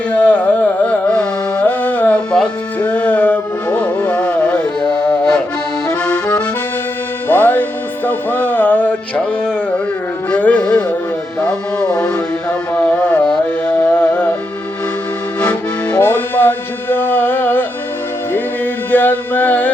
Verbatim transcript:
Baktım olaya, vay Mustafa çağırdı dam oynamaya. Ormancıda gelir gelmez